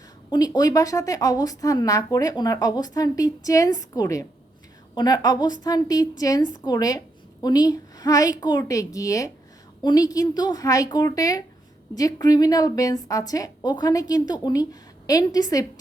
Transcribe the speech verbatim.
উনি ওই বাসাতে অবস্থান না করে ওনার অবস্থানটি চেঞ্জ করে ওনার অবস্থানটি চেঞ্জ করে উনি হাইকোর্টে গিয়ে উনি কিন্তু হাইকোর্টের যে ক্রিমিনাল বেঞ্চ আছে ওখানে কিন্তু উনি অ্যান্টিসেপ্টিক